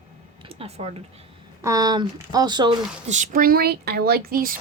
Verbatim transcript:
I farted. Um, also, the, the spring rate. I like these